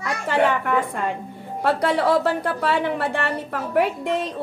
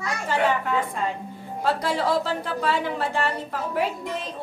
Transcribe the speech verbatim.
at kalakasan. Pagkalooban ka pa ng madami pang birthday